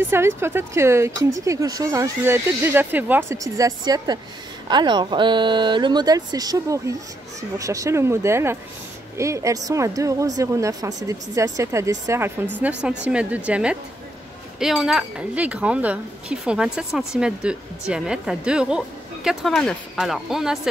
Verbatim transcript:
Le service peut-être que, qui me dit quelque chose, hein. Je vous avais peut-être déjà fait voir ces petites assiettes. Alors, euh, le modèle c'est Chobori, si vous recherchez le modèle. Et elles sont à deux euros zéro neuf. Hein. C'est des petites assiettes à dessert, elles font dix-neuf centimètres de diamètre. Et on a les grandes qui font vingt-sept centimètres de diamètre à deux euros quatre-vingt-neuf. Alors, on a